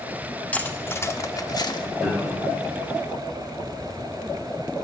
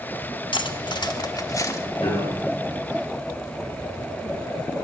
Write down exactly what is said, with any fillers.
(no speech)